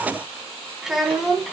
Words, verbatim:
Mami.